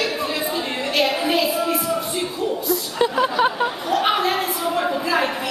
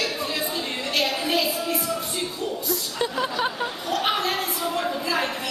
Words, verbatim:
Just nu är lesbisk psykos. Och alla ni som har varit på Pride